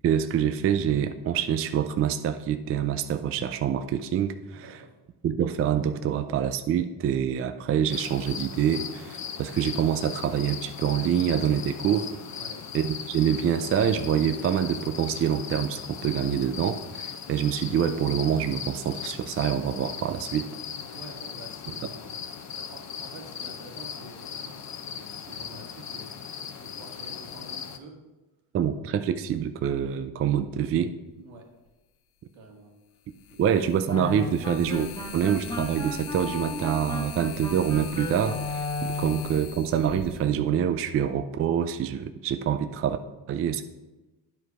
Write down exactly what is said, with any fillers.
Et ce que j'ai fait, j'ai enchaîné sur votre master qui était un master recherche en marketing. Pour faire un doctorat par la suite et après j'ai changé d'idée parce que j'ai commencé à travailler un petit peu en ligne, à donner des cours et j'aimais bien ça et je voyais pas mal de potentiel en termes de ce qu'on peut gagner dedans et je me suis dit ouais pour le moment je me concentre sur ça et on va voir par la suite. C'est ça. Vraiment très flexible que, comme mode de vie. Ouais, carrément. Ouais, tu vois, ça m'arrive de faire des jours où je travaille de sept heures du matin à vingt-deux heures ou même plus tard. Comme, que, comme ça m'arrive de faire des journées où je suis au repos, si je j'ai pas envie de travailler.